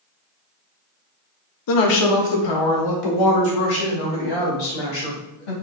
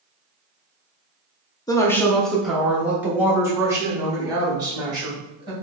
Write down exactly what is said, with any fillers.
Then I shut off the power and let the waters rush in over the atom smasher, and